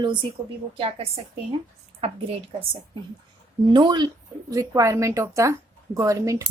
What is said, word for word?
लोजी को भी वो क्या कर सकते हैं, अपग्रेड कर सकते हैं। No requirement of the government